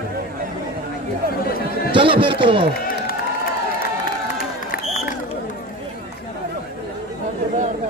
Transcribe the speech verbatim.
चलो फिर करवाओ।